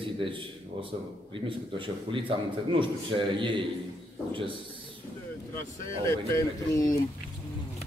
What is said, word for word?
Deci o să primiți câte o șerpuliță, am înțeles, nu știu ce ei, ce... Traseele pentru